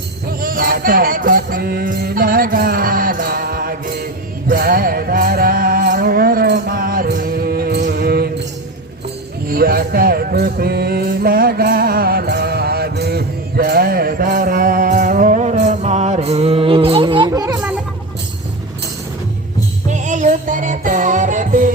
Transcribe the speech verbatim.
पति लगा लागे जय धरा और मारे पति लगा लागे जय धरा और मारे उतर